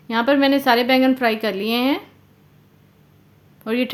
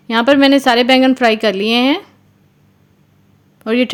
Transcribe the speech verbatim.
यहाँ पर मैंने सारे बैंगन फ्राई कर लिए हैं और ये